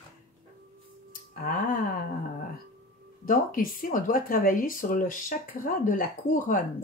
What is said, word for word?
Ah! Donc ici, on doit travailler sur le chakra de la couronne.